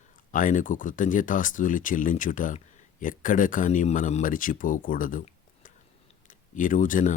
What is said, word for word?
ఆయనకు కృతజ్ఞతాస్తుతులు చెల్లించుట ఎక్కడ కానీ మనం మరిచిపోకూడదు. ఈ రోజున